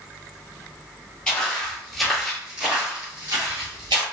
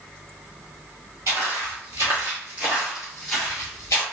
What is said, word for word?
(no speech)